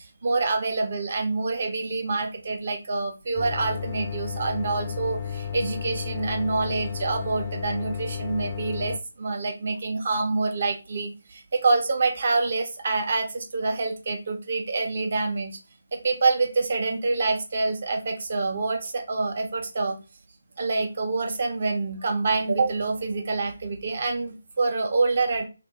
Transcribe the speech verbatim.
more available and more heavily marketed, like uh, fewer alternatives, and also education and knowledge about the nutrition may be less, uh, like making harm more likely. Like also might have less uh, access to the healthcare to treat early damage. Like people with the sedentary lifestyles affects uh, what's uh, efforts the like worsen when combined with low physical activity. And for uh, older